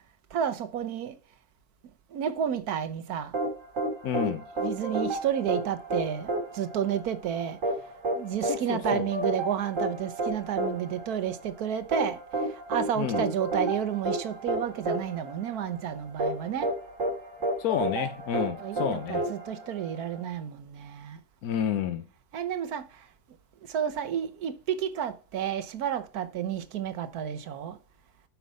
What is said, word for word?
ただそこに猫みたいにさ、うん、別に一人でいたってずっと寝てて好きなタイミングでご飯食べて好きなタイミングでトイレしてくれて朝起きた状態で夜も一緒っていうわけじゃないんだもんね、うん、ワンちゃんの場合はね。そうね、うん、そうね。ずっと一人でいられないもんね。うん。えでもさ、そのさい一匹飼ってしばらく経ってにひきめ飼ったでしょ。